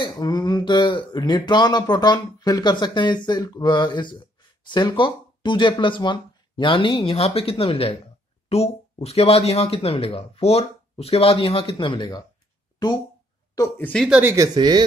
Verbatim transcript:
तो न्यूट्रॉन और proton fill कर सकते हैं इस सेल इस सेल को टू जे प्लस वन, यानी यहाँ पे कितना मिल जाएगा टू, उसके बाद यहाँ कितना मिलेगा फोर, उसके बाद यहाँ कितना मिलेगा टू। तो इसी तरीके से